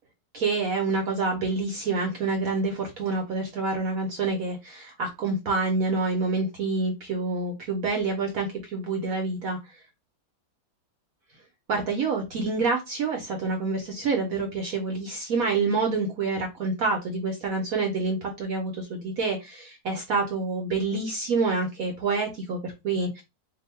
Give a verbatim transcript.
Che è una cosa bellissima, è anche una grande fortuna poter trovare una canzone che accompagna, no, i momenti più più belli, a volte anche più bui della vita. Guarda, io ti ringrazio, è stata una conversazione davvero piacevolissima. Il modo in cui hai raccontato di questa canzone e dell'impatto che ha avuto su di te è stato bellissimo e anche poetico, per cui